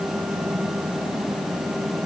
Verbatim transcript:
(no speech)